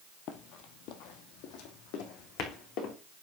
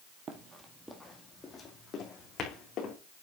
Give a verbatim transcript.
(no speech)